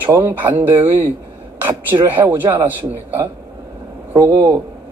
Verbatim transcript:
정반대의 갑질을 해오지 않았습니까? 그리고